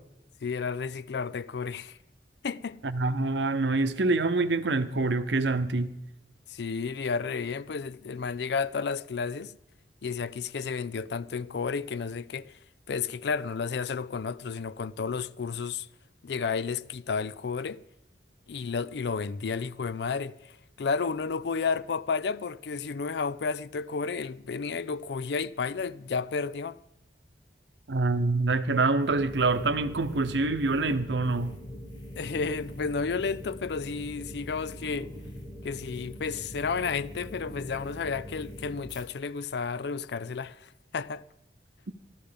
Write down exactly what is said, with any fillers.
Sí, era reciclador de cobre. Ah, no, y es que le iba muy bien con el cobre, ¿o qué, Santi? Sí, le iba re bien, pues el, el man llegaba a todas las clases y decía que es que se vendió tanto en cobre y que no sé qué. Pero es que claro, no lo hacía solo con otros, sino con todos los cursos llegaba y les quitaba el cobre y lo, y lo vendía al hijo de madre. Claro, uno no podía dar papaya porque si uno dejaba un pedacito de cobre, él venía y lo cogía y paila, ya perdió. Ah, que era un reciclador también compulsivo y violento, ¿no? Eh, pues no violento, pero sí, sí, digamos que, que sí, pues era buena gente, pero pues ya uno sabía que el, que el muchacho le gustaba rebuscársela.